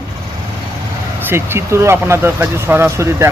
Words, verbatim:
সেই চিত্র আপনাদের কাছে সরাসরি